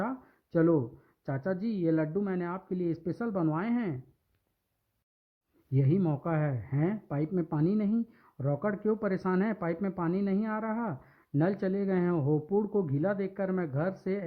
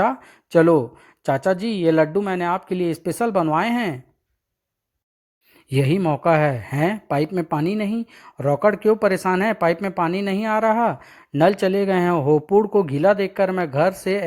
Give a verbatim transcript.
चलो चाचा जी, ये लड्डू मैंने आपके लिए स्पेशल बनवाए हैं। यही मौका है। हैं, पाइप में पानी नहीं? रॉकेट क्यों परेशान है? पाइप में पानी नहीं आ रहा? नल चले गए हैं। होपुड़ को गीला देखकर मैं घर से